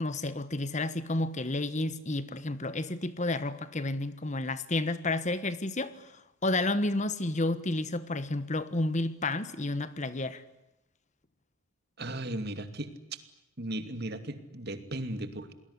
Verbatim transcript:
no sé, utilizar así como que leggings y, por ejemplo, ese tipo de ropa que venden como en las tiendas para hacer ejercicio? ¿O da lo mismo si yo utilizo, por ejemplo, un Bill Pants y una playera? Ay, mira que, mi- mira que depende,